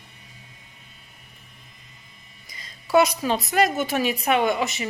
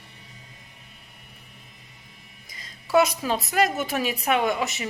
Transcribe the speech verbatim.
Koszt noclegu to niecałe osiem